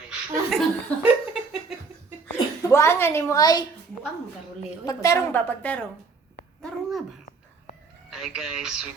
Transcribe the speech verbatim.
Buangan ni mo ay. Buang mo karuli. Pagtarong ba? Pagtarong. Tarong nga ba? Hi guys.